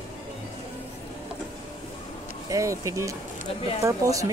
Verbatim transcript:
Hey, Piggy. The purple